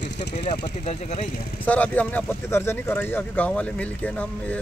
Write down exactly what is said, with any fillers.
इससे पहले आपत्ति दर्ज कराई है? सर अभी हमने आपत्ति दर्ज नहीं कराई है। अभी गांव वाले मिल के ना हम ये